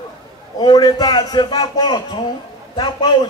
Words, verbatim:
oore tá a ṣe fápá ọ̀tún tápá òsì